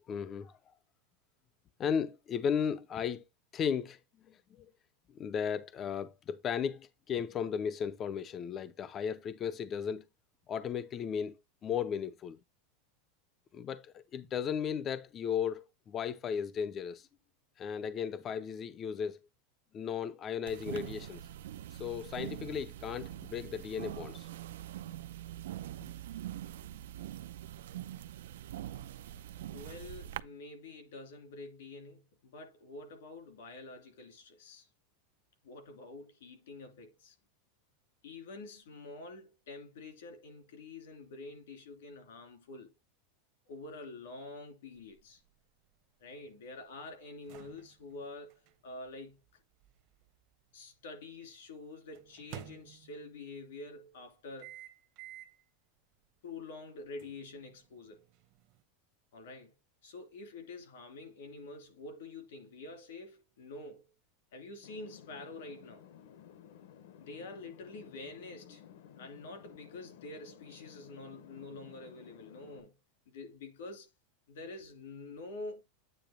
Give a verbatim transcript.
Hmm. And even I think that uh, the panic came from the misinformation. Like the higher frequency doesn't automatically mean more meaningful, but it doesn't mean that your Wi-Fi is dangerous. And again, the five G uses non-ionizing radiations, so scientifically it can't break the D N A bonds. Well, maybe it doesn't break D N A, but what about biological stress? What about heating effects? Even small temperature increase in brain tissue can harmful over a long periods, right? There are animals who are uh, like studies shows that change in cell behavior after prolonged radiation exposure. All right. So if it is harming animals, what do you think? We are safe? No. Have you seen sparrow right now? They are literally vanished, and not because their species is no, no longer available. No, they, because there is no